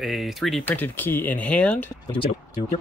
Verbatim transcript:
a three D printed key in hand.